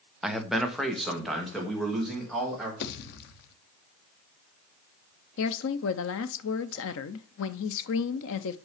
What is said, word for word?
I have been afraid sometimes that we were losing all our... Scarcely were the last words uttered when he screamed as if